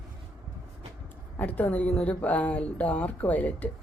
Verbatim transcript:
അടുത്ത് വന്നിരിക്കുന്ന ഒരു ഡാർക്ക് വയലറ്റ്.